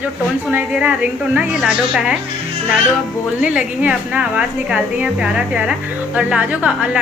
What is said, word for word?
जो टोन सुनाई दे रहा है रिंग टोन ना, ये लाडो का है। लाडो अब बोलने लगी है, अपना आवाज़ निकाल दी है प्यारा प्यारा। और लाडो का